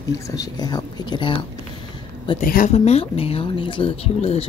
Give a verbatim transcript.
so she can help pick it out. But they have them out now, and these little cute little